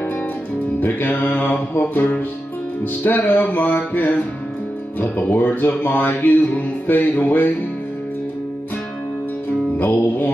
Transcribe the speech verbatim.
Picking up hookers instead of my pen. Let the words of my youth fade away. No one